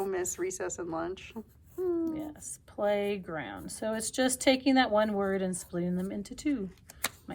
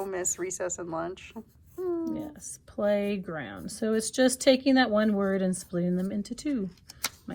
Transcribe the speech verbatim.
miss recess and lunch. Yes, playground. So it's just taking that one word and splitting them into two.